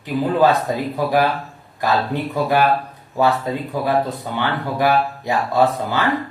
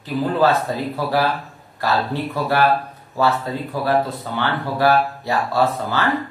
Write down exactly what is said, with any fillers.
कि मूल वास्तविक होगा, काल्पनिक होगा, वास्तविक होगा तो समान होगा या असमान